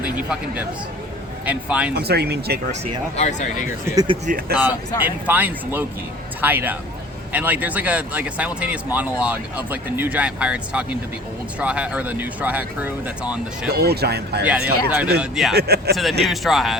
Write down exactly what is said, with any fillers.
He fucking dips and finds... I'm sorry, you mean Jay Garcia? Oh, sorry, Jay Garcia. yeah, uh, and finds Loki tied up. And, like, there's, like, a like a simultaneous monologue of, like, the new Giant Pirates talking to the old Straw Hat, or the new Straw Hat crew that's on the ship. The old Giant Pirates. Yeah, the, yeah. Old, the, the, yeah to the new Straw Hats.